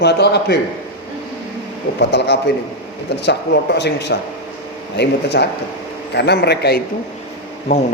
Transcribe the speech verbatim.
Batal kabeh. Oh, batal kabeh niku. Mboten sah kula tok sing sah. Nah, mboten saged. Karena mereka itu menggunakan